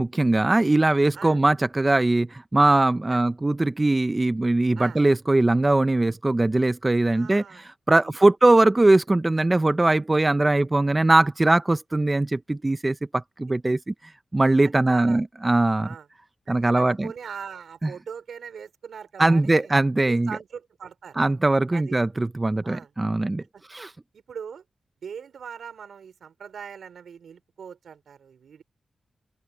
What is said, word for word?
ముఖ్యంగా ఇలా ఆ! వేసుకోమ్మా చక్కగా ఈ మా ఆ! ఆహ్, కూతురికి ఈ ఈ ఆ! బట్టలేసుకో, ఈ లంగా ఓణి వేసుకో, గజ్జెలేసుకో ఆ! ఇదంటే ప్ర ఫోటో వరకు వేసుకుంటుందండి. ఫోటో అయిపోయి అందరం అయిపోంగానే నాకు చిరాకొస్తుంది అని చెప్పి తీసేసి పక్కకి పెట్టేసి మళ్ళీ అది తన చాలా ఆ! ఆ! ఖచ్చితంగా తనకలవాటే. పోనీ ఆహ్, ఆ ఫోటోకైనా వేసుకున్నారు కదా! అని అంతే. అంతే మీరు ఇంక. సంతృప్తి పడతారు. అంతవరకు అది. ఇంకా తృప్తి ఆ! పొందటమే. అవునండి. ఇప్పుడు దేని ద్వారా మనం ఈ సంప్రదాయాలన్నవి నిలుపుకోవచ్చంటారు? ఈ వీడి